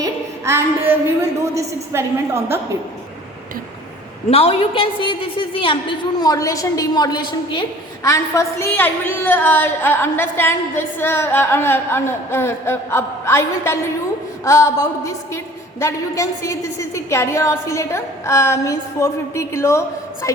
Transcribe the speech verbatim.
and uh, we will do this experiment on the kit. Now you can see this is the amplitude modulation demodulation kit, and firstly I will uh, understand this uh, uh, uh, uh, uh, I will tell you uh, about this kit. That you can see this is the carrier oscillator, uh, means four hundred fifty kilo cycle